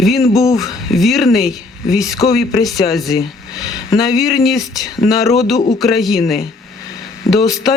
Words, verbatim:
Він був вірний військовій присязі на вірність народу України до останнього.